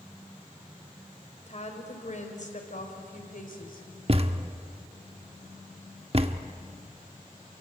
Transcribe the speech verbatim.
Tad with a grin stepped off a few paces.